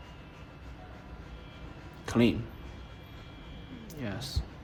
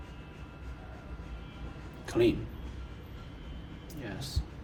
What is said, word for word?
clean. Yes.